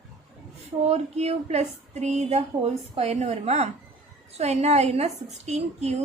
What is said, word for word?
Four Q plus three the whole ஸ்கொயர்னு வருமா? So என்ன ஆகுதுன்னா சிக்ஸ்டீன் கியூ